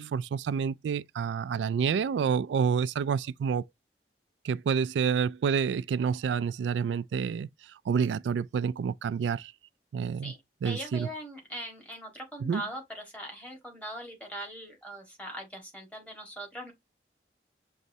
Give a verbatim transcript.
forzosamente a a la nieve o o es algo así como que puede ser puede que no sea necesariamente obligatorio, pueden como cambiar, eh, Sí, de ellos destino? viven en en otro Ujú. condado, pero, o sea, es el condado literal, o sea, adyacente al de nosotros.